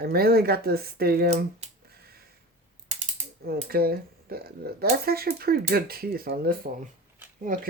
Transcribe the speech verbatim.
I mainly got the stadium. Okay. That's actually pretty good teeth on this one. Okay.